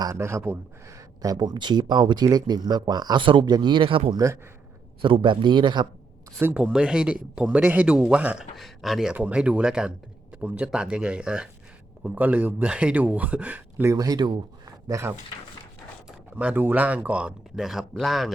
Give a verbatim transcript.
นะครับผมแต่ผมชี้เป้าไปที่เลขหนึ่งมากกว่าเอาสรุปอย่างนี้นะครับผมนะสรุปแบบนี้นะครับซึ่งผมไม่ให้ผมไม่ได้ให้ดูว่าอ่าเนี่ยผมให้ดูแล้วกันผมจะตัดยังไงอ่ะผมก็ลืมให้ดูลืมให้ดูนะครับมาดูล่างก่อนนะครับล่าง